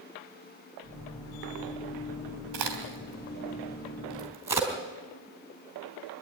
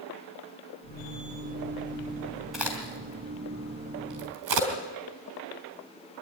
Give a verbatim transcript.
(no speech)